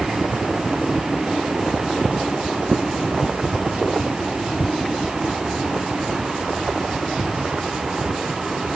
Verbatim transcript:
(no speech)